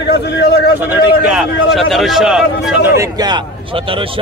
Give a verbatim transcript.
সতেরো সতেরোশো সতেরো সতেরোশো